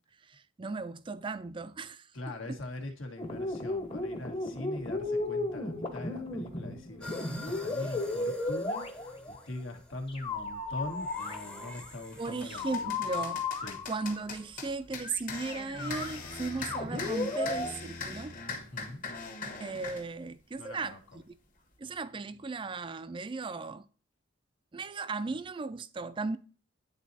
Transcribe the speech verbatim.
no me gustó tanto. Claro, es haber hecho la inversión para ir al cine y darse cuenta a la mitad de la película y decir, fortuna, estoy gastando un montón, no, no me está gustando. Por ejemplo, sí. Cuando dejé que decidiera él, fuimos a ver Romper el Círculo, uh-huh. eh, que es, no una, es una película medio, medio, a mí no me gustó, también